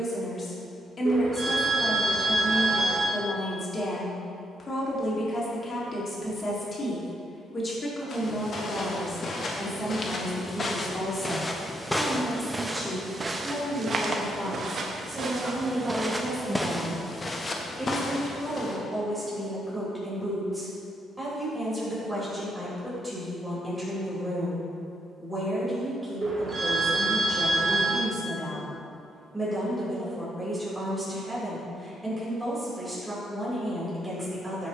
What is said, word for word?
prisoners in their excessive language have named it the Lion's Den, probably because the captives possess teeth, which frequently gnaw the flowers, and sometimes the creatures also. Having excess teeth, never be able to box, so that only by addressing them. It is intolerable always to be in a coat and boots. Have you answered the question I put to you on entering the room? Where do you keep the clothes you generally use, madame? Madame de Villefort raised her arms to heaven and convulsively struck one hand against the other.